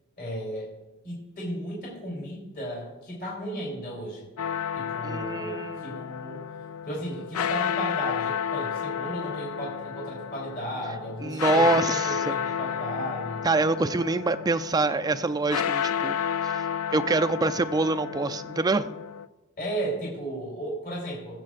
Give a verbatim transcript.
E tem muita comida que tá ruim ainda hoje. Tipo, que não. Tipo assim, que não tá de qualidade. Por exemplo, cebola eu não tenho qual- encontrado de qualidade. Alguns temperos eu não tô Nossa! encontrando de qualidade. Cara, eu não consigo nem ba- pensar essa lógica de tipo, eu quero comprar cebola, eu não posso, entendeu? É, tipo, o- por exemplo.